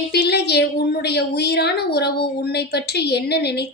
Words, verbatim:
பிள்ளையே, உன்னுடைய உயிரான உறவு உன்னை பற்றி என்ன நினைத்து